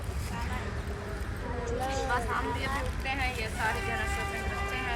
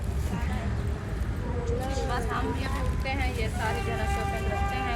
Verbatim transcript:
बस हम भी अभी उठते हैं, ये सारी जो है शॉपिंग रखते हैं